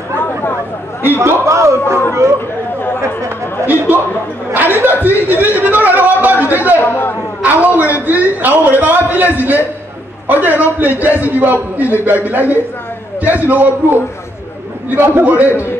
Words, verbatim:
Ìdó. Ìdó. Àníjọ́ tí ibi tó rọ̀ lọ́wọ́ bá mi dé bẹ́ẹ̀. Àwọn wèrè tí àwọn wèrè táwa fi lè sílé. Ọjọ́ ìná play Chelsea Liverpool ní ilé gbàgbé láyé. Chelsea lọ́wọ́ blue. Liverpool wọ red.